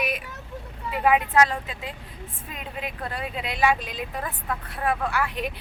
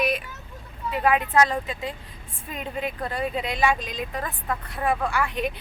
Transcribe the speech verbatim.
ते गाडी चालवते ते स्पीड ब्रेकर वगैरे लागलेले, तर रस्ता खराब आहे.